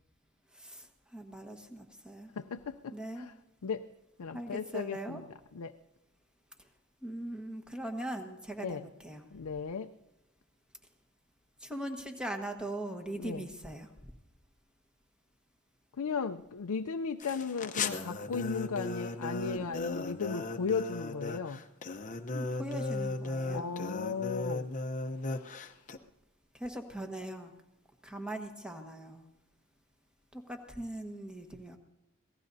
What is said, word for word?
아, 말할 순 없어요. 네. 네. 그럼 알겠어요. 네. 음, 그러면 제가 네. 내볼게요. 네. 춤은 추지 않아도 리듬이 네. 있어요. 그냥 리듬이 있다는 걸 그냥 갖고 있는 거 아니, 아니에요? 아니면 리듬을 보여주는 거예요? 음, 보여주는 거예요. 아. 계속 변해요. 가만히 있지 않아요. 똑같은 리듬이요.